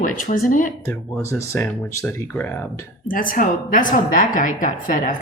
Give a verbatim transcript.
Which wasn't it? There was a sandwich that he grabbed. That's how that's how that guy got fed after.